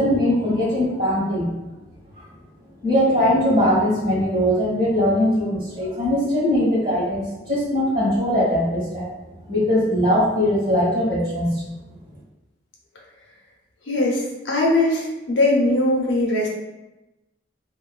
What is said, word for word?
doesn't mean forgetting family. We are trying to balance many roles and we're learning through mistakes and we still need the guidance, just not control at every step. Because love feels lighter with trust. Yes, I wish they knew we